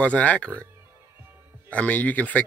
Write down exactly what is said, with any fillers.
wasn't accurate. I mean, you can fake